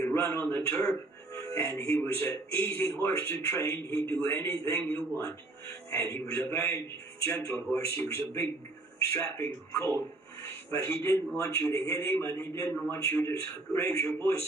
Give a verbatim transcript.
Run on the turf, and he was an easy horse to train. He'd do anything you want. And he was a very gentle horse. He was a big, strapping colt. But he didn't want you to hit him, and he didn't want you to raise your voice.